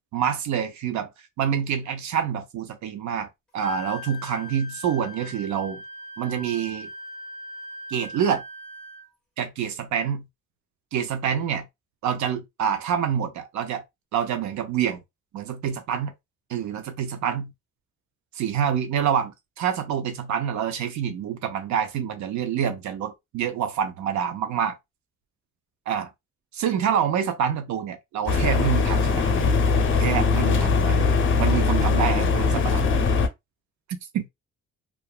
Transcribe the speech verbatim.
มัสเลยคือแบบมันเป็นเกมแอคชั่นแบบฟูลสตรีมมากอ่าแล้วทุกครั้งที่สู้กันก็คือเรามันจะมีเกรดเลือดกับเกรดสแตนเกรดสแตนเนี่ยเราจะอ่าถ้ามันหมดอ่ะเราจะเราจะเหมือนกับเวียงเหมือนติดสตันเออเราจะติดสตันสี่ห้าวิในระหว่างถ้าศัตรูติดสตันเราจะใช้ฟินิชมูฟกับมันได้ซึ่งมันจะเลื่อนเลื่อนจะลดเยอะกว่าฟันธรรมดามากๆอ่าซึ่งถ้าเราไม่สตันศัตรูเนี่ยเราแค่ไม่มีทางแค่มันมีคนทำได้สักแบบ